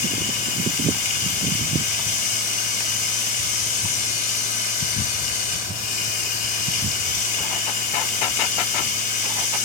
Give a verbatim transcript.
(no speech)